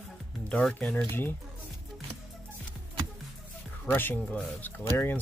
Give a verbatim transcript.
Dark Energy, Crushing Gloves, Galarian